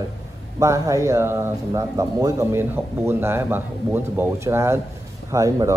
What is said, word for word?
ba hay sầm đạp đọc muối còn miền học buồn đá và học buồn từ bộ cho ra hay mà